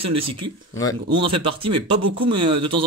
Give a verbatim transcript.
de Sécu. Ouais. On en fait partie, mais pas beaucoup, mais de temps en temps.